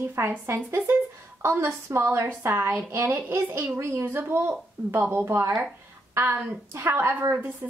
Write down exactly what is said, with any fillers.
ninety-five cents. This is on the smaller side, and it is a reusable bubble bar. Um, however, this is